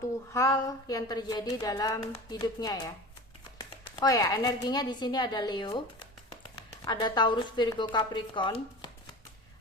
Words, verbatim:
satu hal yang terjadi dalam hidupnya ya. Oh ya, energinya di sini ada Leo, ada Taurus, Virgo, Capricorn,